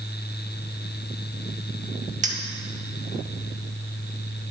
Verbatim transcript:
(no speech)